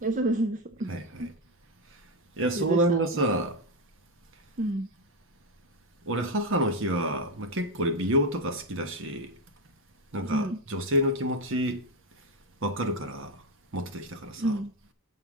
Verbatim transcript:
そうそうそう。はいはい。いや相談がさ、うん、俺母の日は、まあ、結構俺美容とか好きだし、なんか女性の気持ち分かるから持っててきたからさ、うん